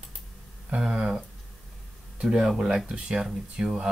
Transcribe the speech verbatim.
uh, today I would like to share with you how